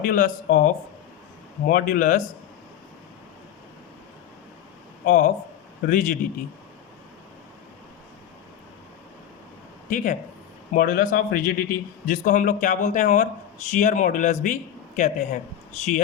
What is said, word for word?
modulus of modulus of rigidity, ठीक है, modulus of rigidity, जिसको हम लोग क्या बोलते हैं और शियर मॉड्यूलस भी कहते हैं, शियर